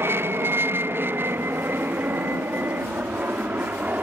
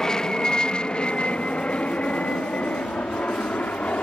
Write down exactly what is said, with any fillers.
(no speech)